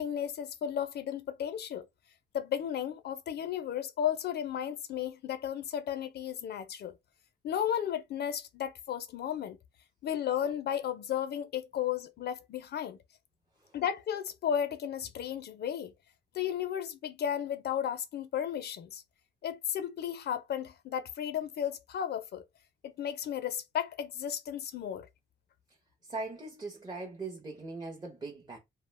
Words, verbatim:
Nothingness is full of hidden potential. The beginning of the universe also reminds me that uncertainty is natural. No one witnessed that first moment. We learn by observing echoes left behind. That feels poetic in a strange way. The universe began without asking permissions. It simply happened that freedom feels powerful. It makes me respect existence more. Scientists describe this beginning as the Big Bang.